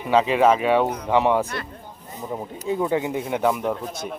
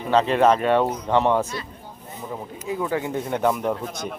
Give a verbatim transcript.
নাকের আগেও ঘামা আছে মোটামুটি। এই গরুটা কিন্তু এখানে দাম দর হচ্ছে।